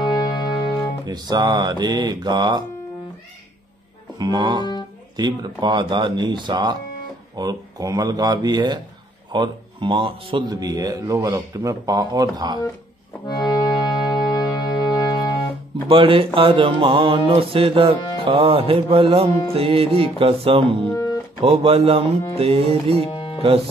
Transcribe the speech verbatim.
सा रे गा मा तीव्र पा धा नी सा, और कोमल गा भी है और मा शुद्ध भी है। लोअर ऑक्टेव में पा और धा। बड़े अरमानों से रखा है बलम तेरी कसम, हो बलम तेरी कसम।